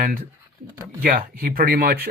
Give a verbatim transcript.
And yeah, he pretty much